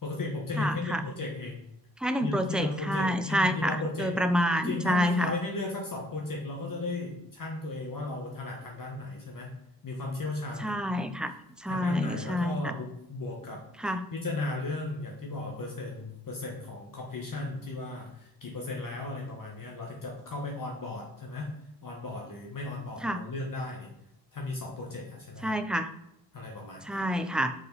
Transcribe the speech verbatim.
ปกติผมจะคเห็่ะนแค่หนึ่งค่ะโปรเจกต์เองแค่หนึ่งมีโปรเจกต์ค่ะใช่ค่ะ มีร้อยโปรเจกต์โดยประมาณจริงๆถ้าใช่ค่ะ มีเขาให้เลือกสักสองโปรเจกต์เราก็จะได้ชั่งตัวเองว่าเราถนัดทางด้านไหนใช่ไหมมีความเชี่ยวชาญใช่ค่ะใช่ทางด้านไหนแล้วใช่ก็ค่ะบวกกับพิค่ะจารณาเรื่องอย่างที่บอกเปอร์เซ็นต์เปอร์เซ็นต์ของ completion ที่ว่ากี่เปอร์เซ็นต์แล้วอะไรประมาณเนี้ยเราถึงจะเข้าไป on board ใช่ไหม on board หรือไม่ on board เราเลืค่ะอกได้นี่ถ้ามีสองโปรเจกต์อะใช่ไหมใช่ครับค่ะอะไรประมาณใช่นี้ค่ะ